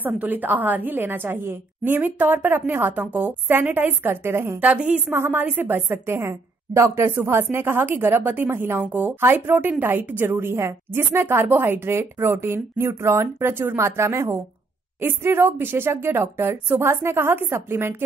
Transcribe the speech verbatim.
संतुलित आहार ही लेना चाहिए। नियमित तौर पर अपने हाथों को सैनिटाइज करते रहें, तभी इस महामारी से बच सकते हैं। डॉक्टर सुभाष ने कहा कि गर्भवती महिलाओं को हाई प्रोटीन डाइट जरूरी है, जिसमें कार्बोहाइड्रेट, प्रोटीन, न्यूट्रॉन प्रचुर मात्रा में हो। स्त्री रोग विशेषज्ञ डॉक्टर सुभाष ने कहा कि सप्लीमेंट के